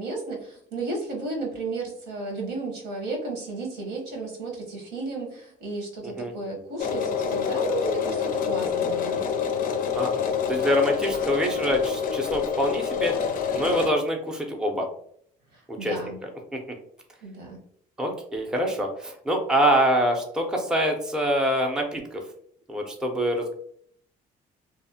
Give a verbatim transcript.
местны, но если вы, например, с любимым человеком сидите вечером, смотрите фильм и что-то Мгм. такое кушаете, да, это супер классно. А, то есть для романтического вечера ч- чеснок вполне себе, но его должны кушать оба Да, участника. да. Окей, хорошо. Ну, а что касается напитков, вот чтобы раз-